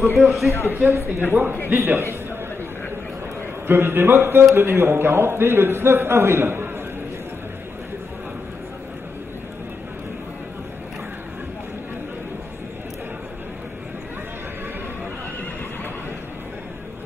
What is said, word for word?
Chez Étienne et Grégoire Lillers. Clovis Desmottes, le numéro quarante, né le dix-neuf avril.